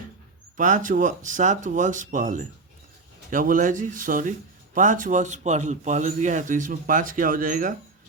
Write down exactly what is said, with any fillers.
पाँच व सात वर्ष पहले, क्या बोला है जी, सॉरी पाँच वर्ष पहले दिया है, तो इसमें पाँच क्या हो जाएगा,